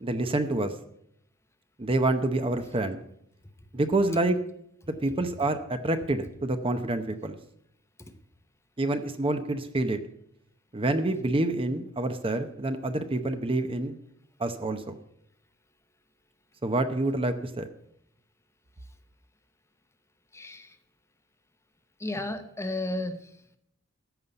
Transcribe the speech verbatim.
they listen to us, they want to be our friend, because like the peoples are attracted to the confident peoples. Even small kids feel it. When we believe in ourselves, then other people believe in us also. So what you would like to say? Yeah, uh,